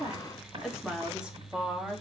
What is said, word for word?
That smile is far